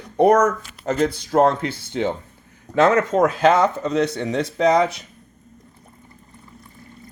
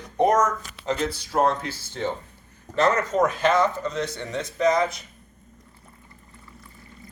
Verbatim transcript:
or a good strong piece of steel. Now I'm going to pour half of this in this batch.